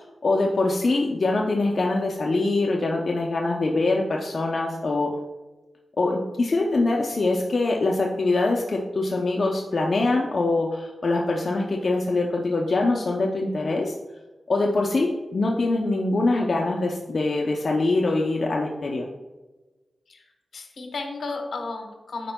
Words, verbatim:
o de por sí ya no tienes ganas de salir o ya no tienes ganas de ver personas o o quisiera entender si es que las actividades que tus amigos planean o, o las personas que quieren salir contigo ya no son de tu interés o de por sí no tienes ninguna ganas de, de- de salir o ir al exterior. Sí tengo, oh, como